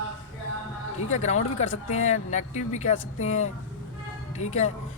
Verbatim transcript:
ठीक है, ग्राउंड भी कर सकते हैं, नेगेटिव भी कह सकते हैं, ठीक है।